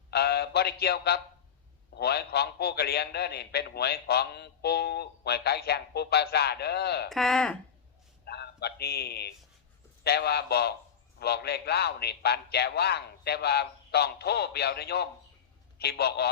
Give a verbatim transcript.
เอ่อบ่ได้เกี่ยวกับหวยของปู่กะเหรี่ยงเด้อนี่เป็นหวยของปู่หวยกายแข้งปู่ปราสาทเด้อค่ะบัดนี้แต่ว่าบอกบอกเลขเล่านี่ปันแจว่างแต่ว่าต้องโทรเปียวนะโยมที่บอก